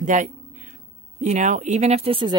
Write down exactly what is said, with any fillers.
that, you know, even if this is a